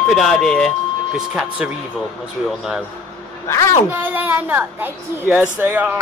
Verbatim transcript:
Good idea, because cats are evil, as we all know. Ow! No, they are not. They're cute. Yes, they are.